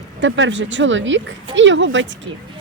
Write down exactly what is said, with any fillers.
Тепер вже чоловік і його батьки.